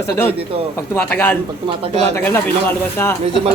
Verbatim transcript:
Sa doon, pag tumatagal, pag tumatagal, tumatagal na, pinamalabas na. Medyo